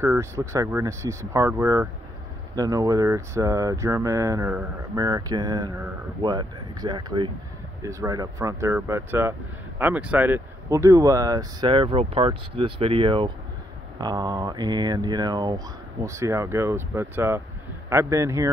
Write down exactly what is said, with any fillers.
Looks like we're going to see some hardware. Don't know whether it's uh, German or American or what exactly is right up front there, but uh, I'm excited. We'll do uh, several parts to this video, uh, and you know, we'll see how it goes. But uh, I've been here